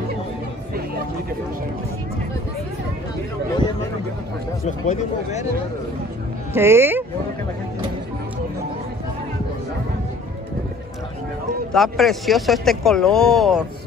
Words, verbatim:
¿Los puede mover? Sí. Está precioso este color.